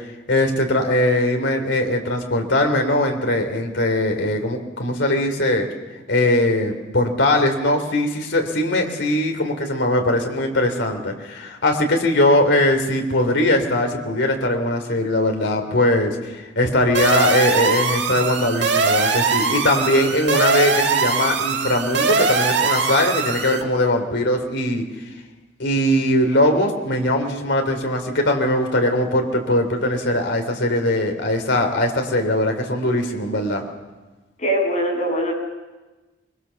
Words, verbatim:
este, tra- eh, irme, eh, eh, transportarme, ¿no? Entre, entre eh, ¿cómo, cómo se le dice? Eh, portales, ¿no? Sí, sí, sí, sí, me, sí, como que se me, me parece muy interesante. Así que si yo, eh, si podría estar, si pudiera estar en una serie, la verdad, pues estaría eh, eh, en esta de WandaVision, la verdad que sí. Y también en una de que se llama Inframundo, que también es una saga que tiene que ver como de vampiros y, y lobos, me llama muchísimo la atención, así que también me gustaría como por- poder pertenecer a esta serie de, a esta, a esta serie, la verdad que son durísimos, ¿verdad? Qué bueno, qué bueno.